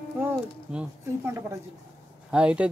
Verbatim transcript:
এই পান্ডা পাঠাইছিল হ্যাঁ এটা